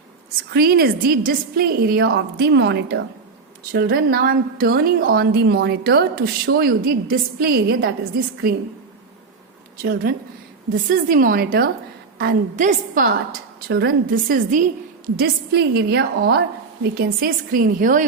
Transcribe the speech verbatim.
Screen is the display area of the monitor. Children, now I am turning on the monitor to show you the display area, that is the screen. Children, this is the monitor and this part, children, this is the display area, or we can say screen. Here